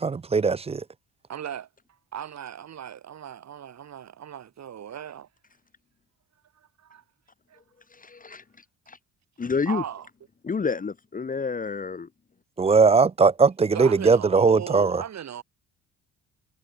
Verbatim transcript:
Try to play that shit. I'm like, I'm like, I'm like, I'm like, I'm like, I'm like, I'm like, oh, well. Yeah, you, oh. you letting the man. Well, I thought I'm thinking they together the whole time.